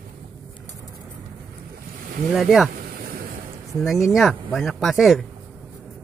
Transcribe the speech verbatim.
Inilah dia. Senanginnya banyak pasir.